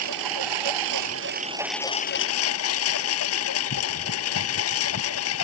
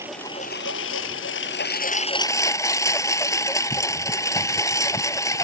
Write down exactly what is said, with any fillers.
(no speech)